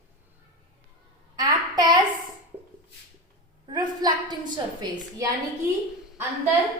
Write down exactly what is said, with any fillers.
act as reflecting surface, यानी कि अंदर